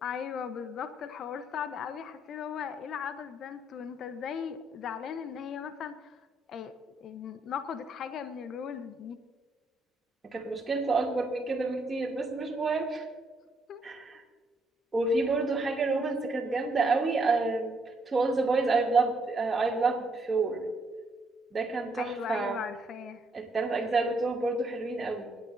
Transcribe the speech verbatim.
ايوه بالظبط، الحوار صعب قوي. حسيت هو ايه العبث ده، انتوا انت ازاي زعلان ان هي مثلا إيه، نقضت حاجة من الرولز دي. كانت مشكلته اكبر من كده بكتير، بس مش مهم. وفي برضو حاجة رومانس كانت جامدة قوي، uh, To all the boys I've loved uh, I've loved before. ده كان ايوه ايوه تحفة. عارفاه. التلات أجزاء بتوعه برضو حلوين قوي.